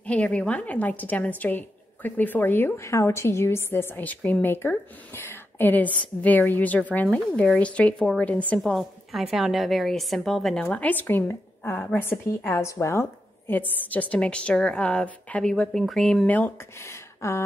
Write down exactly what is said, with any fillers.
Hey everyone, I'd like to demonstrate quickly for you how to use this ice cream maker. It is very user-friendly, very straightforward and simple. I found a very simple vanilla ice cream uh, recipe as well. It's just a mixture of heavy whipping cream, milk,